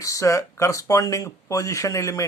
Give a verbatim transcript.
its uh, corresponding position element.